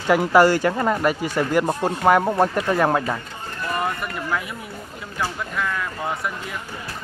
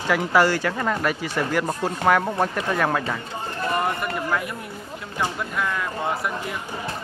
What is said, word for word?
tranh từ chẳng cái nào đây chỉ sự viên một con mai mốc bánh tết là dạng mạch này sân nhập này giống như trong trồng cất ha và sân kia